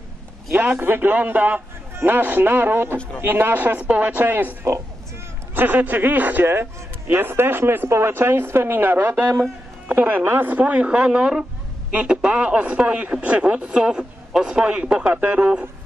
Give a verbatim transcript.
jak wygląda nasz naród i nasze społeczeństwo. Czy rzeczywiście jesteśmy społeczeństwem i narodem, które ma swój honor i dba o swoich przywódców, o swoich bohaterów